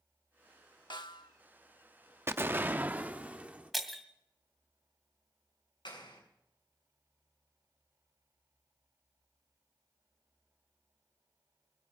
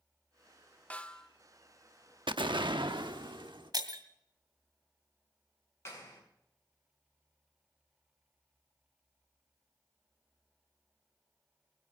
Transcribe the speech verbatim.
(no speech)